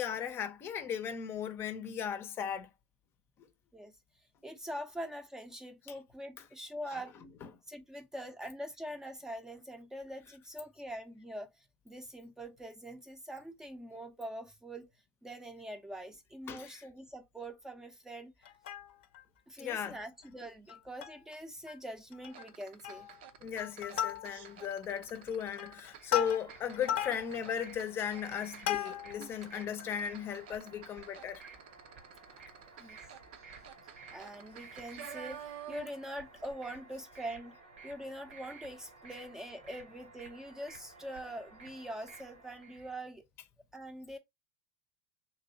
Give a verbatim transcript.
are happy and even more when we are sad. Yes, it's often a friendship who quit, show up, sit with us, understand our silence, and tell us it's okay, I'm here. This simple presence is something more powerful than any advice. Emotionally support from a friend feels Yeah, natural because it is a judgment, we can say. yes, yes, yes, and uh, that's a true. And so, a good friend never judge and us they listen, understand, and help us become better. Yes. And we can say you do not uh, want to spend, you do not want to explain e- everything, you just uh, be yourself and you are, and they